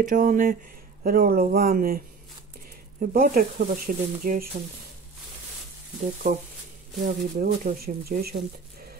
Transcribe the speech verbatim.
Pieczony, rolowany boczek, chyba siedemdziesiąt deko prawie było, czy osiemdziesiąt.